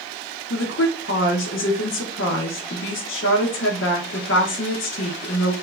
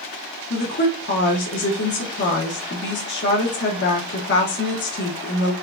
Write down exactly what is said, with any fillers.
With a quick pause, as if in surprise, the beast shot its head back to fasten its teeth in the